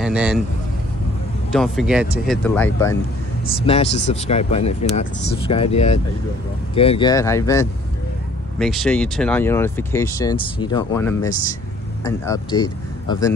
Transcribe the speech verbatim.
And then don't forget to hit the like button. Smash the subscribe button if you're not subscribed yet. How you doing, bro? Good, good. How you been? Good. Make sure you turn on your notifications. You don't want to miss an update of the